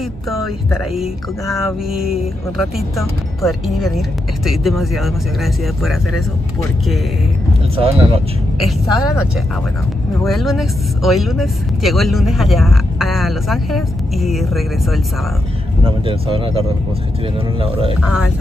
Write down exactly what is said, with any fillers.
y estar ahí con Abby un ratito, poder ir y venir. Estoy demasiado, demasiado agradecida de poder hacer eso porque... El sábado en la noche. El sábado en la noche. Ah, bueno, me voy el lunes, hoy lunes, llego el lunes allá a Los Ángeles y regreso el sábado. No, mentira, el sábado en la tarde, como es que estoy viendo en la hora de... Ah,